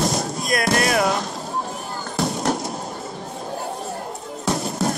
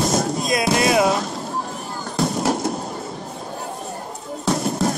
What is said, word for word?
Yeah.